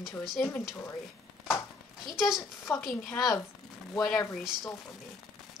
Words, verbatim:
into his inventory. He doesn't fucking have whatever he stole from me.